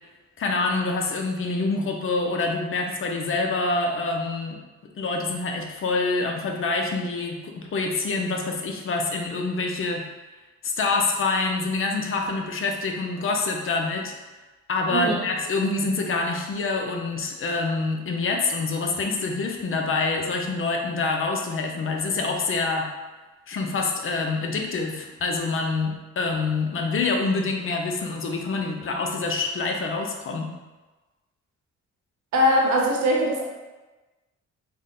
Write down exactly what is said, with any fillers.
keine Ahnung, du hast irgendwie eine Jugendgruppe oder du merkst bei dir selber, ähm, Leute sind halt echt voll am Vergleichen, die projizieren was weiß ich was in irgendwelche Stars rein, sind den ganzen Tag damit beschäftigt und Gossip damit, aber du merkst, irgendwie sind sie gar nicht hier und ähm, im Jetzt und so. Was denkst du, hilft denn dabei, solchen Leuten da rauszuhelfen? Weil es ist ja auch sehr, schon fast ähm, addictive, also man, ähm, man will ja unbedingt mehr wissen und so. Wie kann man aus dieser Schleife rauskommen? Ähm, also ich denke, das